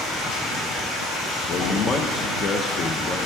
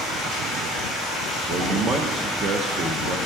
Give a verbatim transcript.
Well, you might suggest is what